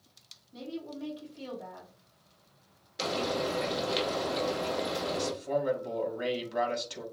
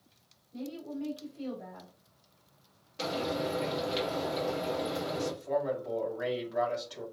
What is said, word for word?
Maybe it will make you feel bad. This formidable array brought us to a